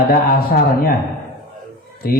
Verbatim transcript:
Ada asarnya.